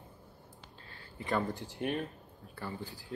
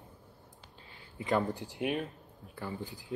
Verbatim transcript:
You can put it here, you can put it here.